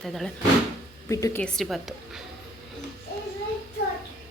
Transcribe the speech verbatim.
ಇದ್ದಾಳೆ. ಬಿಟ್ಟು ಕೇಸರಿ ಬಾತು